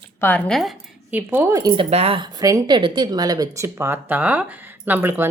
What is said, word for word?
பாருங்கள். இப்போது இந்த பே ஃப்ரண்ட் எடுத்து இது மேலே வச்சு பார்த்தா நம்மளுக்கு வந்து